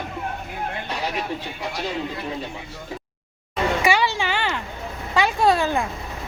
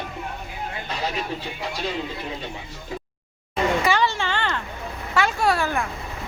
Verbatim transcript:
అలాగే కొంచెం పచ్చగా ఉంటుంది చూడండి అమ్మా. కావాలనా పాలకోవగల